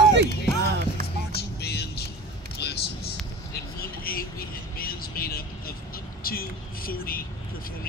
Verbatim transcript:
Marching band classes. In one A, we had bands made up of up to forty performing.